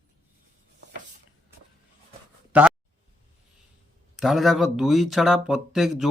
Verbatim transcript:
তাহলে দেখো দুই ছাড়া প্রত্যেক